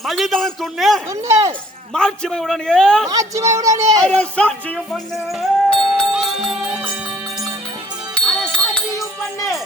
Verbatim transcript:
மகிழ்தான் சொன்னேன் சொன்னேன் மாட்சிமையுடனே மாட்சிமையுடனே சாட்சியும் பண்ணு.